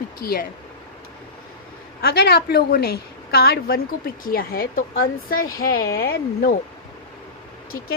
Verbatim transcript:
Pick किया है। अगर आप लोगों ने कार्ड वन को पिक किया है तो आंसर है नो, ठीक है।